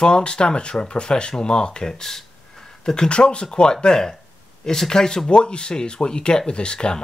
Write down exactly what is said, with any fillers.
advanced amateur and professional markets. The controls are quite bare. It's a case of what you see is what you get with this camera.